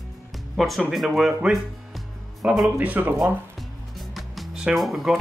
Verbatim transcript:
got something to work with. We'll have a look at this other one, see what we've got